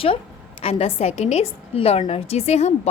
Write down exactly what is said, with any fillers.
teacher and the second is learner, जिसे हम